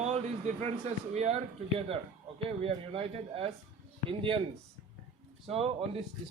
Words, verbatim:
All these differences, we are together. Okay, we are united as Indians. So on this